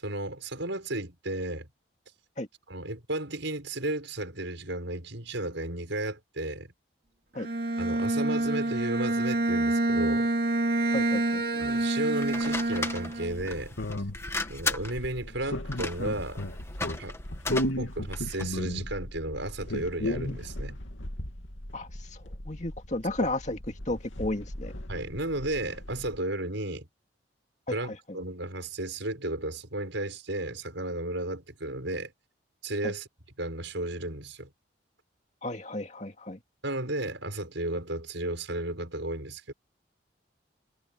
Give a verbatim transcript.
その、魚釣りって、はい。その一般的に釣れるとされている時間がいちにちの中ににかいあって、はい。あの、朝間詰めと夕間詰めって言うんですけど、はい。はい。はい。あの、潮の満ち引きの関係で、その海辺にプランクトンがは多く発生する時間っていうのが朝と夜にあるんですね。あ、そういうことだ。だから朝行く人結構多いんですね。はい。なので、朝と夜にはい。プランクはい。はい。トンが発生するってことは、そこに対して魚が群がってくるので、釣りはい。やすい時間が生じるんですよ。はい。はい。はい。はい。なので、朝と夕方は釣りをされる方が多いんですけど、